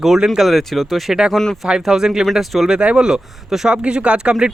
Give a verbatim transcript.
Golden কালারের ছিল, তো সেটা এখন ফাইভ থাউজেন্ড কিলোমিটার চলবে তাই বললো। তো সব কিছু কাজ কমপ্লিট